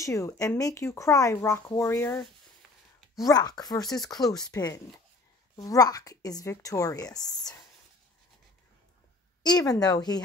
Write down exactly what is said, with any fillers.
you and make you cry, Rock Warrior. Rock versus Clothespin. Rock is victorious. Even though he